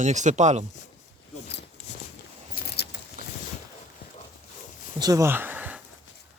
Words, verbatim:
Niech se palą. Trzeba